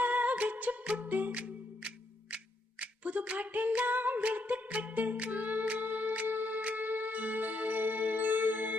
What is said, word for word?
வச்சு புட்டு புது பாட்டெல்லாம் எடுத்து கட்டு